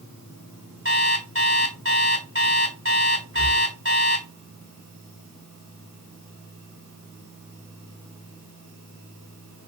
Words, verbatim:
(no speech)